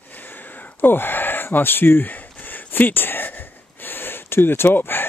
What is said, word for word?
Oh, last few feet to the top.